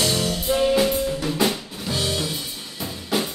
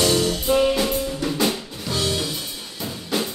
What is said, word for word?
(no speech)